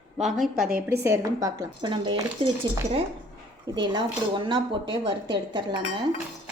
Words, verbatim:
வாங்க இப்போ அதை எப்படி செய்கிறதுன்னு பார்க்கலாம். இப்போ நம்ம எடுத்து வச்சுருக்கிற இதையெல்லாம் இப்படி ஒன்றா போட்டே வறுத்து எடுத்துடலாங்க.